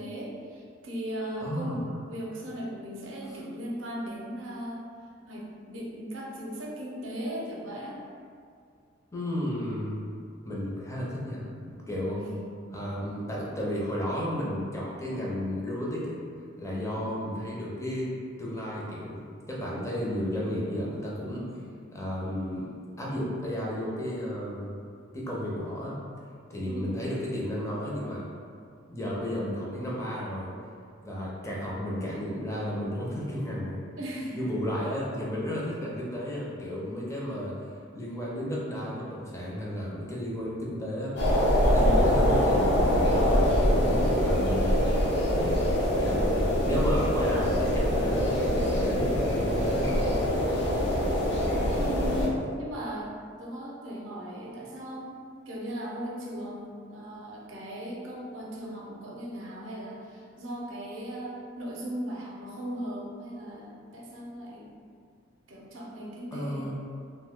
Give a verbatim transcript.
Thế thì ờ, Ờ, công việc sau này của mình sẽ kiểu liên quan đến ờ, hoạch định các chính sách kinh tế kiểu vậy á. ừm, mình khá là thích nha. Kiểu ờ, tại tại vì hồi đó mình chọn cái ngành robotics á, là do mình thấy được cái tương lai, kiểu các bạn thấy là nhiều doanh nghiệp bây giờ người ta cũng ờm, áp dụng a i vô cái ờ, cái công việc của họ á. Thì mình thấy được cái tiềm năng đó, nhưng mà giờ bây giờ mình học đến năm ba rồi, và càng học mình càng nhận ra là mình không thích cái ngành này. Nhưng bù lại á, thì mình rất là thích ngành kinh tế nha, kiểu mấy cái mà liên quan đến đất đai bất động sản hay là mấy cái liên quan đến kinh tế á, thì mình thấy rất là kiểu là mình dạ, nếu mà quay lại thì chắc chắn là mình sẽ thích ngành kinh tế hơn. Ừm, nhưng mà tôi có thể hỏi tại sao kiểu như là môi trường ờ, cái công ờ, trường học của cậu như nào, hay là do cái ờ, nội dung bài học nó không hợp, hay là tại sao lại kiểu chọn ngành kinh tế? Ờ,